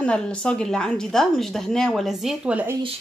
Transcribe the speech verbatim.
انا الصاج اللي عندي ده مش دهناه ولا زيت ولا اي شيء.